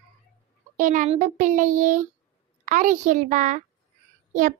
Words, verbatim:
என் அன்பு பிள்ளையே, அருகில் வா.